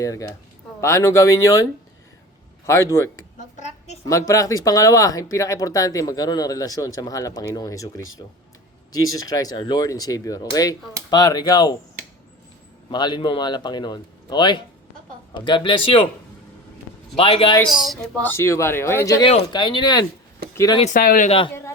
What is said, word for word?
Ka. Paano gawin yon? Hard work. Mag-practice. Mag-practice. Pangalawa, yung pinaka-importante, magkaroon ng relasyon sa mahal na Panginoong Jesucristo. Jesus Christ, our Lord and Savior. Okay? Oh. Par, ikaw, mahalin mo mahal na Panginoon. Okay? Oh, God bless you. Bye, guys. See you, buddy. Okay, enjoy kayo. Kain nyo na yan. Kirangits tayo ulit, ha?